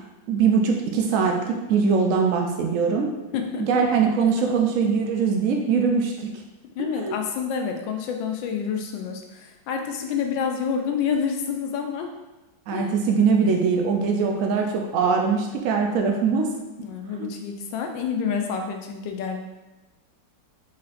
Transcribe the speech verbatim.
bir buçuk iki saatlik bir yoldan bahsediyorum. Gel hani konuşa konuşa yürürüz deyip yürümüştük. Evet, aslında evet, konuşa konuşa yürürsünüz. Ertesi güne biraz yorgun uyanırsınız ama. Ertesi güne bile değil. O gece o kadar çok ağrımıştı ki her tarafımız. Bir buçuk iki saat iyi bir mesafe çünkü gel.